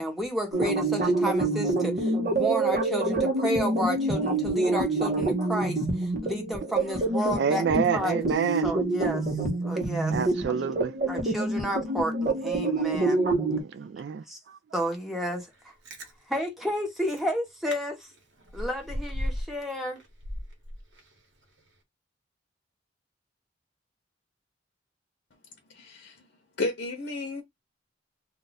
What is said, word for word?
And we were created such a time as this to warn our children, to pray over our children, to lead our children to Christ, lead them from this world Amen. back to Christ. Amen. So yes, so yes. Absolutely. Our children are important. Amen. Amen. So yes. Hey Casey, hey sis. Love to hear your share. Good evening.